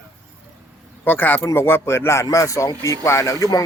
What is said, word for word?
พ่อค้าเพิ่นบอกว่าเปิดร้านมาสองปีกว่าแล้วอยู่มอง